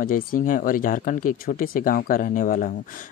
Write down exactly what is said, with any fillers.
अजय सिंह है और झारखंड के एक छोटे से गांव का रहने वाला हूं।